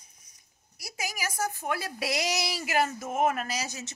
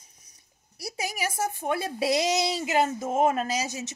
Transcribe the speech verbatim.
E tem essa folha bem grandona, né, gente?